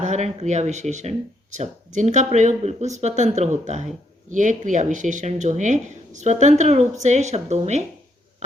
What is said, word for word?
साधारण क्रिया विशेषण शब्द जिनका प्रयोग बिल्कुल स्वतंत्र होता है। ये क्रिया विशेषण जो हैं स्वतंत्र रूप से शब्दों में